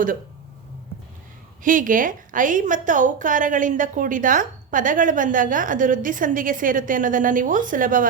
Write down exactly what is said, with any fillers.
ಹೀಗೆ ಐ ಮತ್ತು ಔಕಾರಗಳಿಂದ ಕೂಡಿದ ಪದಗಳು ಬಂದಾಗ ಅದು ವೃದ್ಧಿ ಸಂಧಿಗೆ ಸೇರುತ್ತೆ ಅನ್ನೋದನ್ನು ನೀವು ಸುಲಭವಾಗಿ